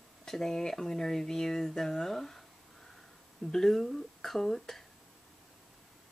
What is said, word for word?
Today I'm going to review the Blue Coat